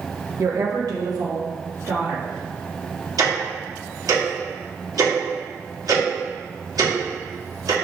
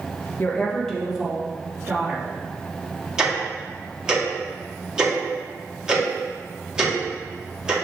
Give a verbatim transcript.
Your ever dutiful daughter.